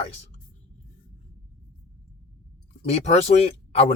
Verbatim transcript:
Me personally, I would